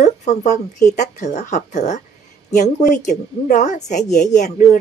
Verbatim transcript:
nước vân vân khi tách thửa, hợp thửa. Những quy chuẩn đó sẽ dễ dàng đưa